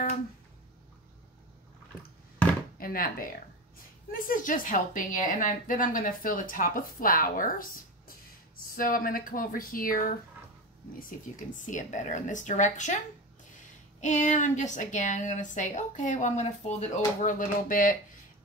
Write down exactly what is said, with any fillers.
and that there. And this is just helping it. And I, then I'm going to fill the top with flowers. So I'm going to come over here. Let me see if you can see it better in this direction. And I'm just, again, going to say, okay, well, I'm going to fold it over a little bit.